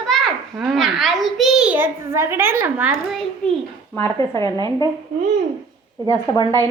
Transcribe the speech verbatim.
आलती सगळ्यांना मारती मारते सगळ्यांना ते जास्त बंड आहे.